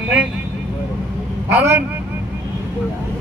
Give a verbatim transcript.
कारण